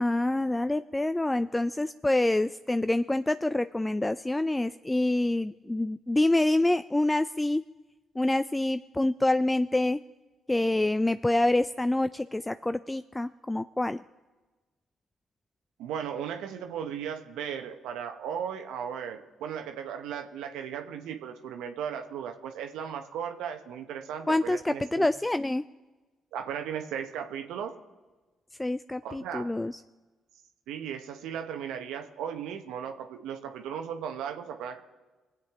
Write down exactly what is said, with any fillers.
Ah, dale, Pedro. Entonces, pues tendré en cuenta tus recomendaciones y dime, dime una así, una así puntualmente que me pueda ver esta noche, que sea cortica, como cuál. Bueno, una que sí te podrías ver para hoy, a ver, bueno, la que, te- la, la que diga al principio, el descubrimiento de las plugas, pues es la más corta, es muy interesante, ¿Cuántos apenas tiene, capítulos seis- tiene? apenas tiene seis capítulos, Seis o sea, capítulos. sí, esa sí la terminarías hoy mismo, los, capi- los capítulos no son tan largos, apenas